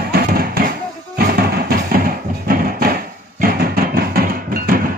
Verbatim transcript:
(no speech)